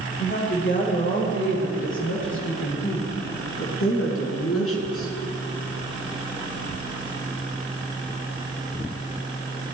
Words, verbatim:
We have to gather all data as much as we can eat, but they are delicious.